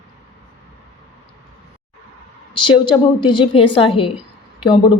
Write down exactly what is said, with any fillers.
शेवच्या भोवती जी फेस आहे किंवा बुड